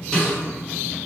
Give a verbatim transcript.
(no speech)